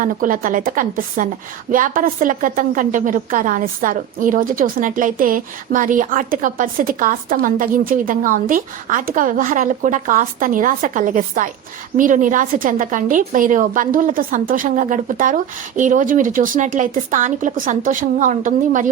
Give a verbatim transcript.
అనుకూలతలు అయితే కనిపిస్తుంది. వ్యాపారస్తుల గతం కంటే మెరుగ్గా రాణిస్తారు. ఈ రోజు చూసినట్లయితే మరి ఆర్థిక పరిస్థితి కాస్త మందగించే విధంగా ఉంది. ఆర్థిక వ్యవహారాలు కూడా కాస్త నిరాశ కలిగిస్తాయి. మీరు నిరాశ చెందకండి. మీరు బంధువులతో సంతోషంగా గడుపుతారు. ఈ రోజు మీరు చూసినట్లయితే స్థానికులకు సంతోషంగా ఉంటుంది. మరియు